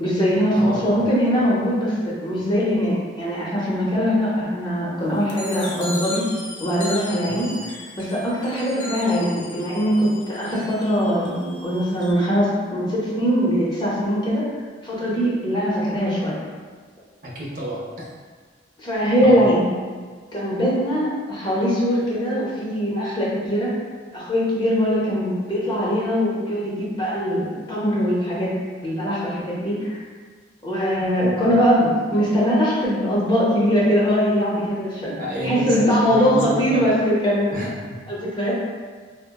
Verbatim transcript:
مش زينا خالص، وممكن هنا موجود بس مش زي هناك. يعني احنا في المكان اللي احنا احنا كنا اول حاجه ابو ظبي وبعدين رحنا العين. بس اكتر حاجه فاكراها العين. العين كنت اخر فتره، قول مثلا من خمس من ست سنين لتسع سنين كده. الفتره دي اللي انا فاكراها شويه. اكيد طبعا. فهي العين كان بيتنا حواليه سور كده وفي نخله كبيره. اخويا الكبير هو اللي كان بيطلع عليها وبيقعد يجيب بقى التمر والحاجات، البلح والحاجات دي. وكنا بقى بنستناه تحت بأطباق كبيرة كده بقى يقعد يهز الشقة. ايوه تحس ان بتاع موضوع خطير بس كان ذكريات